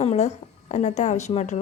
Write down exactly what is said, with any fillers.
നമ്മൾ അതിനകത്ത് ആവശ്യമായിട്ടുള്ള